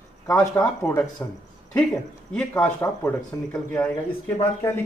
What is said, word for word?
Cast of production, ठीक है, ये कास्ट ऑफ प्रोडक्शन निकल के आएगा। इसके बाद क्या